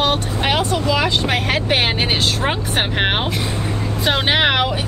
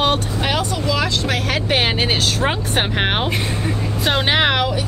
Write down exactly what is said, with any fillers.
I also washed my headband and it shrunk somehow. So now